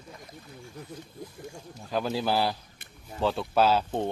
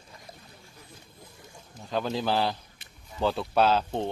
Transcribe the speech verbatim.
นะครับวันนี้มาบ่อตกปลาปู่